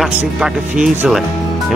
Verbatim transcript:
massive bag of fusel.